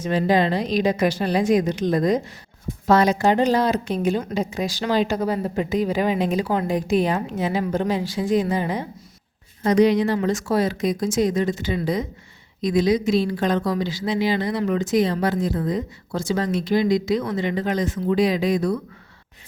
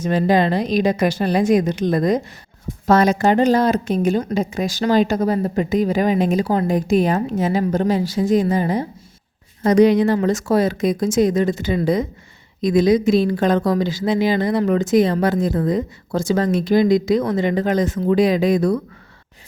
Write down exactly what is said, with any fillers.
മാനേജ്മെൻ്റാണ് ഈ ഡെക്കറേഷൻ എല്ലാം ചെയ്തിട്ടുള്ളത്. പാലക്കാടുള്ള ആർക്കെങ്കിലും ഡെക്കറേഷനുമായിട്ടൊക്കെ ബന്ധപ്പെട്ട് ഇവരെ വേണമെങ്കിൽ കോൺടാക്റ്റ് ചെയ്യാം. ഞാൻ നമ്പർ മെൻഷൻ ചെയ്യുന്നതാണ്. അത് കഴിഞ്ഞ് നമ്മൾ സ്ക്വയർ കേക്കും ചെയ്തെടുത്തിട്ടുണ്ട്. ഇതിൽ ഗ്രീൻ കളർ കോമ്പിനേഷൻ തന്നെയാണ് നമ്മളോട് ചെയ്യാൻ പറഞ്ഞിരുന്നത്. കുറച്ച് ഭംഗിക്ക് വേണ്ടിയിട്ട് ഒന്ന് രണ്ട് കളേഴ്സും കൂടി ആഡ് ചെയ്തു.